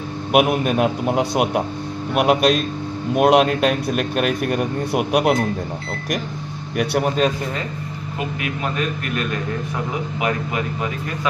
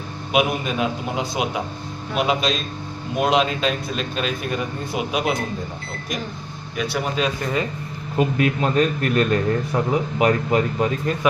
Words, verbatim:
बनवून देणार तुम्हाला स्वतः. तुम्हाला काही मोड आणि टाइम सिलेक्ट करायची गरज नाही, स्वतः बनवून देणार. ओके, याच्यामध्ये असे हे खूप डीपमध्ये दिलेले हे सगळं बारीक बारीक बारीक हे